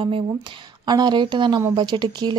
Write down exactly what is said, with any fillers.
எல்லாமேவும். ஆனால் ரேட்டு தான் நம்ம பட்ஜெட்டு கீழே